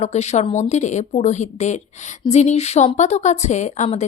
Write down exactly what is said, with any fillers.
তারকেশ্বর মন্দিরে পুরোহিতদের, যিনি সম্পাদক আছে আমাদের